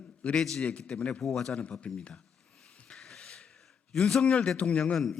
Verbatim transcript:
의례지에 있기 때문에 보호하자는 법입니다. 윤석열 대통령은